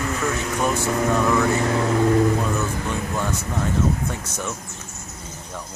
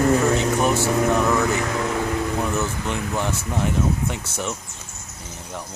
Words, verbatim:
Pretty close, if not already one of those bloomed last night. I don't think so.